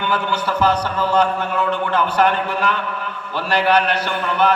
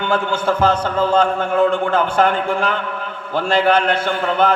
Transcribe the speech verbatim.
മുഹമ്മദ് മുസ്തഫ സല്ലല്ലാഹു അലൈഹി തങ്ങളോട് കൂടെ അവസാനിക്കുന്ന ഒന്നേകാൽ ലക്ഷം പ്രവാ